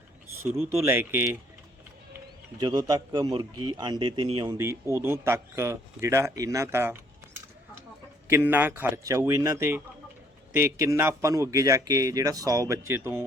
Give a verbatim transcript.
ਸ਼ੁਰੂ ਤੋਂ ਲੈ ਕੇ ਜਦੋਂ ਤੱਕ ਮੁਰਗੀ ਆਂਡੇ ਤੇ ਨਹੀਂ ਆਉਂਦੀ ਉਦੋਂ ਤੱਕ ਜਿਹੜਾ ਇਹਨਾਂ ਦਾ ਕਿੰਨਾ ਖਰਚਾ ਹੋਊ ਇਹਨਾਂ ਤੇ ਤੇ ਕਿੰਨਾ ਆਪਾਂ ਨੂੰ ਅੱਗੇ ਜਾ ਕੇ ਜਿਹੜਾ ਸੌ ਬੱਚੇ ਤੋਂ